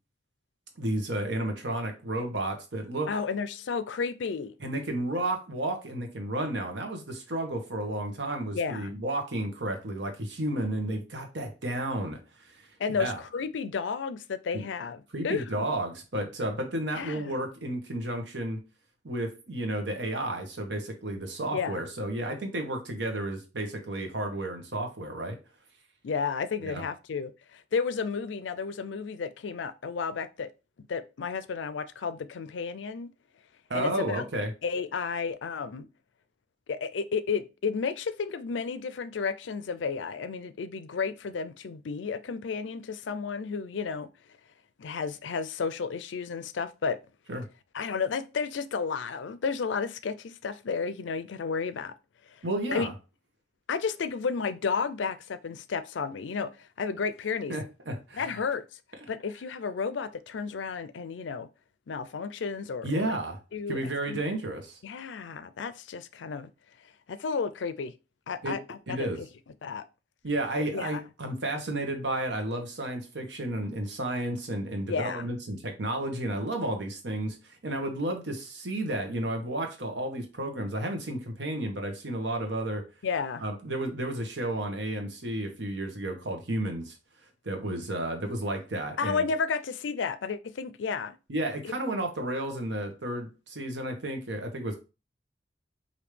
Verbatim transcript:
these uh, animatronic robots that look Oh, and they're so creepy. and they can rock, walk, and they can run now. And that was the struggle for a long time, was Yeah. the walking correctly like a human, and they've got that down. And those Yeah. creepy dogs that they have. Creepy Ooh, dogs, but uh, but then that will yeah. work in conjunction with, you know, the A I, so basically the Yeah. software. So yeah, I think they work together as basically hardware and software, right? Yeah, I think they'd Yeah. have to. There was a movie, now there was a movie that came out a while back that that my husband and I watched called The Companion, and it's Oh, about okay. A I. Um, it, it it it makes you think of many different directions of A I. I I mean, it, it'd be great for them to be a companion to someone who, you know, has has social issues and stuff, but Sure. I don't know. That there's just a lot of there's a lot of sketchy stuff there, you know, you got to worry about. Well, I mean, yeah. I just think of when my dog backs up and steps on me. You know, I have a Great Pyrenees. That hurts. But if you have a robot that turns around and, and you know, malfunctions or, or Yeah, it can you, be that's very dangerous. yeah, that's just kind of that's a little creepy. I, I It I've it got an is. issue with that. Yeah, But I, yeah, I I'm fascinated by it. I love science fiction and, and science and, and yeah, developments and technology, and I love all these things. And I would love to see that. You know, I've watched all, all these programs. I haven't seen Companion, but I've seen a lot of other. yeah. Uh, there was there was a show on A M C a few years ago called Humans that was uh, that was like that, Oh, I and never got to see that, but I think yeah, yeah, it it kind of went off the rails in the third season. I think I think it was